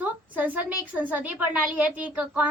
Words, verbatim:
तो संसद में एक संसदीय प्रणाली है, ती